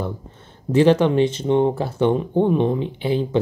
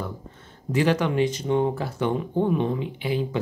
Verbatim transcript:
diretamente no cartão o nome é impresso.